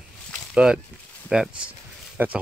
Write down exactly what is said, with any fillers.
but that's that's a